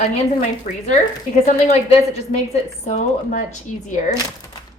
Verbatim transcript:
onions in my freezer because something like this, it just makes it so much easier.